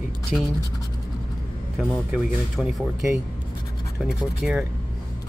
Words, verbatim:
eighteen. Come on, can we get a twenty-four K? twenty-four karat.